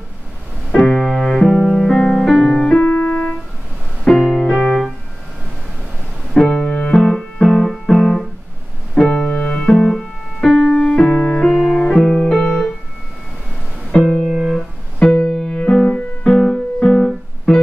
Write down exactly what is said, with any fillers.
(no speech)